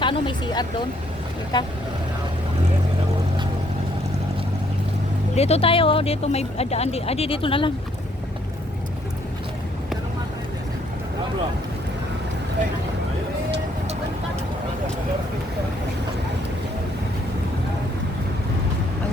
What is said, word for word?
Ano may C R doon? Dito. Dito tayo, dito may adaan, adi dito na lang.